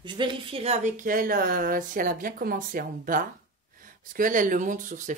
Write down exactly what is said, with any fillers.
Je vérifierai avec elle euh, si elle a bien commencé en bas. Parce qu'elle, elle le montre sur ses